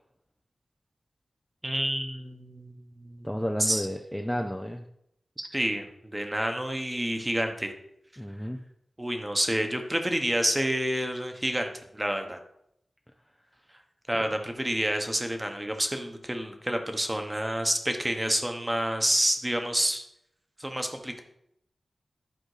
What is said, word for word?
Mm, Estamos hablando de enano, ¿eh? sí, de enano y gigante. Ujú. Uy, no sé, yo preferiría ser gigante, la verdad. La verdad preferiría eso ser enano. Digamos que, el- que, el- que las personas pequeñas son más, digamos, son más complicadas.